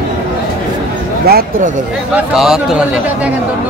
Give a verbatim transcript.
বাহাত্তর হাজার বাহাত্তর হাজার